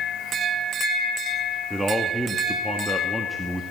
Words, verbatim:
It all hinged upon that luncheon with